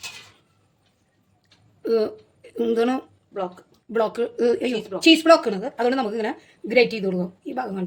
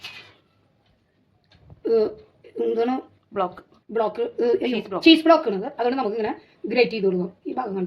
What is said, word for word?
എന്താണ് block block cheese block ആണത്. അതുകൊണ്ട് നമുക്ക് ഇങ്ങനെ ഗ്രേറ്റ് ചെയ്ത് കൊടുക്കും ഈ ഭാഗം കണ്ടിട്ട്.